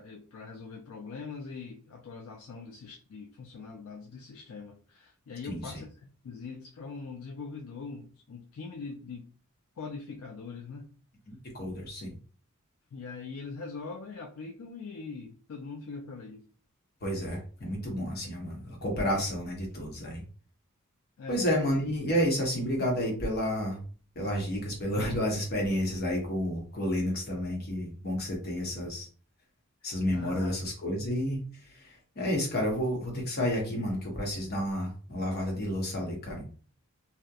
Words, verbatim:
para resolver problemas e atualização de, de funcionalidades de sistema. E aí eu sim, passo sim. esses requisitos para um desenvolvedor, um, um time de, de codificadores, né? De coders, sim. E aí eles resolvem, aplicam e todo mundo fica feliz. Pois é, é muito bom assim a, a cooperação, né, de todos aí. É. Pois é, mano, e, e é isso, assim, obrigado aí pela, pelas dicas, pelas, pelas experiências aí com, com o Linux também, que bom que você tem essas, essas memórias, essas coisas, e é isso, cara, eu vou, vou ter que sair aqui, mano, que eu preciso dar uma, uma lavada de louça ali, cara.